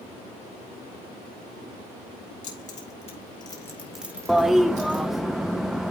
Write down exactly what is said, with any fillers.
Bye.